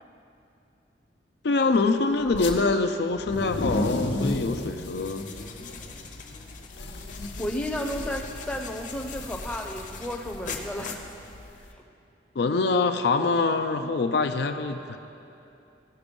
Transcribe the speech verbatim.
对啊，农村那个年代的时候生态好，所以有水蛇。我印象中在在农村最可怕的也不过是蚊子了。蚊子啊，蛤蟆，然后我爸以前还给